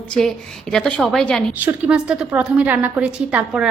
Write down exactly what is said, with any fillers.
হচ্ছে এটা তো সবাই জানি। শুটকি মাছটা তো প্রথমে রান্না করেছি, তারপর